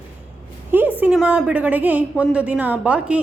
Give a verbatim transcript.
ಈ ಸಿನಿಮಾ ಬಿಡುಗಡೆಗೆ ಒಂದು ದಿನ ಬಾಕಿ